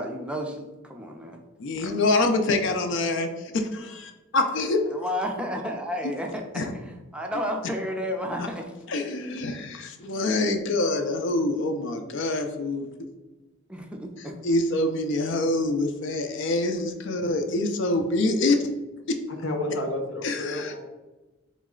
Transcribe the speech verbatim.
You know she, come on, man. Yeah, you know what I'm gonna take out on her. Come on. I know I'm tired of it, man. My God, oh, oh my God, fool. It's so many hoes with fat asses, cuz. It's so big. I can't wait till I go to the crib.